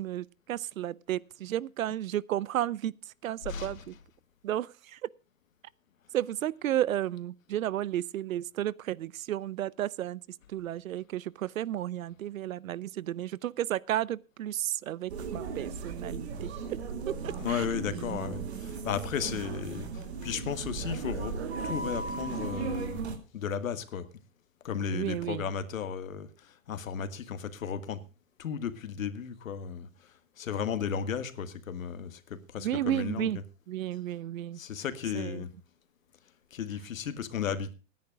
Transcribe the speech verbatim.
me casse la tête. J'aime quand je comprends vite, quand ça va vite. Donc, c'est pour ça que euh, je vais d'abord laisser les histoires de prédiction, data scientist, tout là, que je préfère m'orienter vers l'analyse de données. Je trouve que ça cadre plus avec ma personnalité. Oui, ouais, d'accord. Ouais. Bah après, c'est... Puis je pense aussi qu'il faut tout réapprendre euh, de la base, quoi. Comme les, oui, les oui. programmateurs euh, informatiques, en fait, il faut reprendre tout depuis le début, quoi. C'est vraiment des langages, quoi. C'est comme, c'est comme presque oui, comme oui, une langue. Oui, oui, oui, oui. C'est ça qui est... C'est... qui est difficile parce qu'on est habitué,